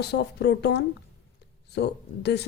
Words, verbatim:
of proton. So this